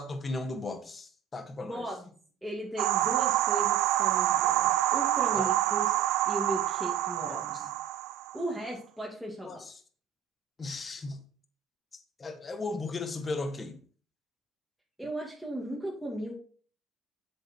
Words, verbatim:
a opinião do Bob's? Taca pra nós. Bob's, ele tem duas coisas que são muito boas. O franglicos e o milkshake de morango. O resto pode fechar o braço. É, é o hambúrguer super ok. Eu acho que eu nunca comi